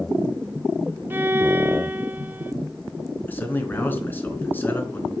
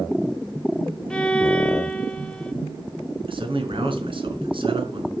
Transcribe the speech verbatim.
I suddenly roused myself and sat up with